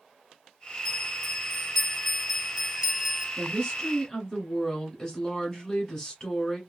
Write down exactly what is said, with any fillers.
The history of the world is largely the story